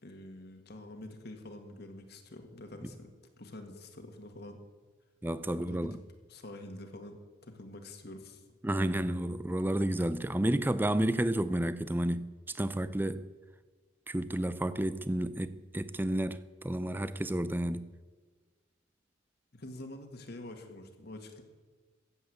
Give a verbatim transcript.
Ee, daha Amerika'yı falan görmek istiyorum. Nedense Los Angeles tarafına falan Ya tabii böyle oral. gidip sahilde falan takılmak istiyorum. Aynen oralar da güzeldir. Amerika, ben Amerika'yı da çok merak ettim. Hani cidden farklı kültürler, farklı etkin, et- etkenler falan var. Herkes orada yani. Yakın zamanda da şeye başvurmuştum. O açık